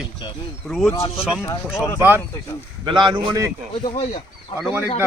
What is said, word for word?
রোজ সোমবার বেলা আনুমানিক আনুমানিক